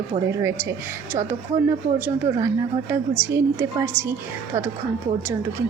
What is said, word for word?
পড়ে রয়েছে। যতক্ষণ না পর্যন্ত রান্নাঘরটা গুছিয়ে নিতে পারছি ততক্ষণ পর্যন্ত কিন্তু